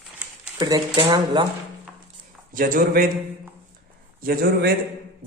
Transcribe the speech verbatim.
फिर देखते हैं अगला यजुर्वेद। यजुर्वेद